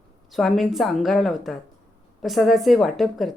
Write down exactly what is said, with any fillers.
स्वामींचा अंगारा लावतात, प्रसादाचे वाटप करतात.